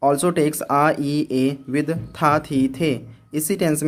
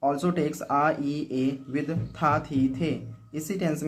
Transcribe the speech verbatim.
Also takes uh E A with था थी थे। इसी टेंस में